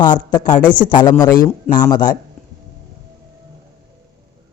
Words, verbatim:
பார்த்த கடைசி தலைமுறையும் நாம தான்.